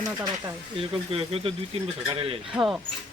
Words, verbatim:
না তারা কাজ এরকম করে তো দুই তিন বছর কাটালে হ্যাঁ